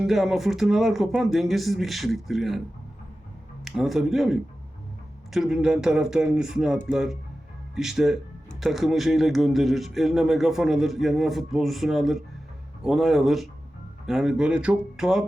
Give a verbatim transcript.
ama fırtınalar kopan dengesiz bir kişiliktir yani. Anlatabiliyor muyum? Tribünden taraftarın üstüne atlar, işte takımı şeyle gönderir, eline megafon alır, yanına futbolcusunu alır, onay alır. Yani böyle çok tuhaf